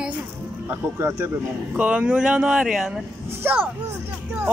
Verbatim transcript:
A koliko ja tebe mogu? Ko vam ljulja ono Arijane? Sto!